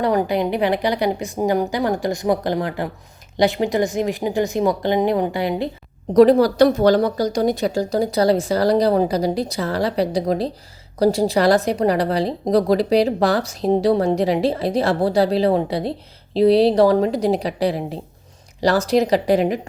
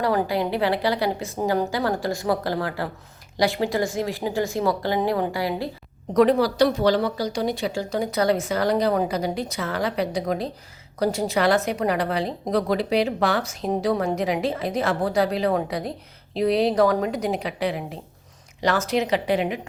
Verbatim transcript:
ఉంటాయండి. వెనకాల కనిపిస్తుందంతా మన తులసి మొక్కలు అన్నమాట. లక్ష్మీ తులసి, విష్ణు తులసి మొక్కలన్నీ ఉంటాయండి. గుడి మొత్తం పూల మొక్కలతోని చెట్లతోని చాలా విశాలంగా ఉంటుందండి. చాలా పెద్ద గుడి, కొంచెం చాలాసేపు నడవాలి. ఇంకో గుడి పేరు బాబ్స్ హిందూ మందిర్ అండి. ఇది అబుదాబిలో ఉంటుంది. యూఏఈ గవర్నమెంట్ దీన్ని కట్టారండి. Last year కట్టారండి.